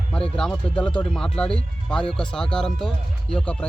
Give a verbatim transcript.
మరి గ్రామ పెద్దలతోటి మాట్లాడి వారి యొక్క సహకారంతో ఈ యొక్క